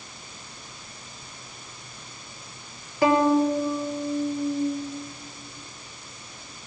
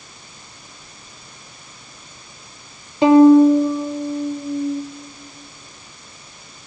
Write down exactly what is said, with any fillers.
(no speech)